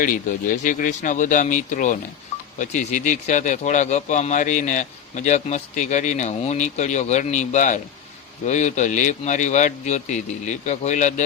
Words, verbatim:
તો જય શ્રી કૃષ્ણ બધા મિત્રોને. પછી સિદ્દીક સાથે થોડા ગપ્પા મારીને મજાક મસ્તી કરીને હું નીકળ્યો ઘરની બહાર. જોયું તો લીપ મારી વાટ જોતી હતી. લીપે ખોયલા